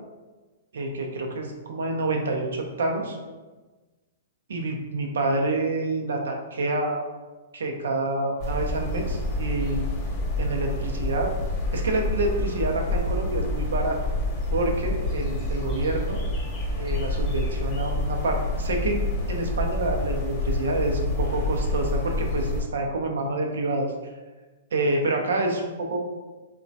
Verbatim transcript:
eh, que creo que es como de noventa y ocho octavos, y mi, mi padre la tanquea que cada una vez al mes, y en electricidad, es que la electricidad acá en Colombia es muy barata, porque el, el gobierno eh, la subvenciona una parte. Sé que en España la, la electricidad es un poco costosa porque pues está como en manos de privados, eh, pero acá es un poco